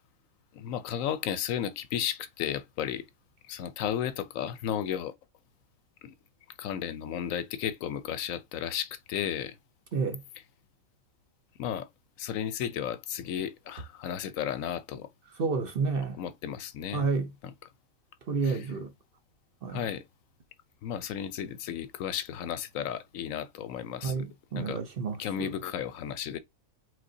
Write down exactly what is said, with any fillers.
まあ香川県そういうの厳しくて、やっぱりその田植えとか農業関連の問題って結構昔あったらしくて、ええ、まあそれについては次話せたらなとそうですね。思ってますね。はい。なんか、とりあえず、はい。はい。まあそれについて次詳しく話せたらいいなと思います。はい。おなんか願いします。興味深いお話で